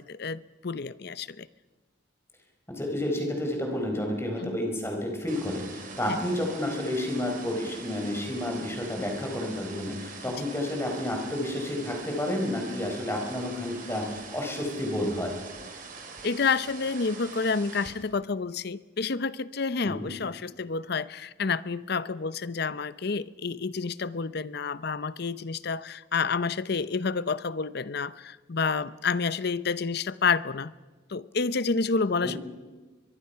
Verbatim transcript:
এ বলি আমি আসলে। আচ্ছা এই যে সেক্ষেত্রে যেটা বললেন যে অনেকে হয়তোবা ইনসাল্টেড ফিল করে। তো হ্যাঁ। আপনি যখন আসলে এই সীমার পরিস মানে সীমার বিষয়টা ব্যাখ্যা করেন তাদের জন্য, তখন কি আসলে আপনি আত্মবিশ্বাসী থাকতে পারেন? নাকি আসলে আপনারও খানিকটা অস্বস্তি বোধ হয়? এটা আসলে নির্ভর করে আমি কার সাথে কথা বলছি। বেশিরভাগ ক্ষেত্রে হ্যাঁ, হুম, অবশ্যই অস্বস্তি বোধ হয়। কারণ আপনি কাউকে বলছেন যে আমাকে এই, এই জিনিসটা বলবেন না বা আমাকে এই জিনিসটা আ আমার সাথে এভাবে কথা বলবেন না বা আমি আসলে এইটা জিনিসটা পারব না। তো এই যে জিনিসগুলো বলা স হুম।